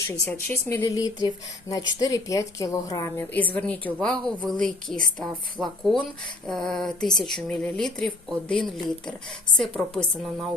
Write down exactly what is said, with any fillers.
шістдесят шість мілілітрів на чотири-п'ять кілограмів. І зверніть увагу, великий став флакон тисяча мілілітрів, один літр. Все прописано на